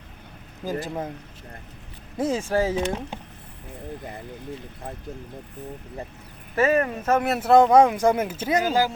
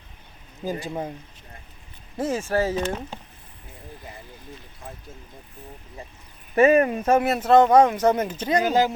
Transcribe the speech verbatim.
เงินจะมานี่อิสราเอลยังเอ้ยแกนี่มีคอยกินมาตัวเป็นเล็กเต็มเท่าเมียนเราบ้างเท่าเมียนกี่เรื่อง